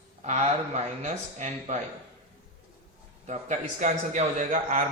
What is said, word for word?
Are minus N पाई। तो आपका इसका आंसर क्या हो जाएगा, आर